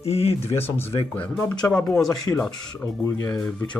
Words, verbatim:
i dwie są zwykłe. No by trzeba było zasilacz ogólnie wyciągnąć.